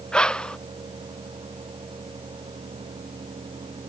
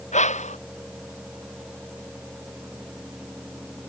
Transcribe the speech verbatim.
(no speech)